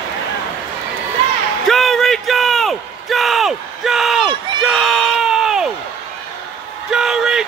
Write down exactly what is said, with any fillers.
Go, Rico! Go! Go! Go! Go, Rico!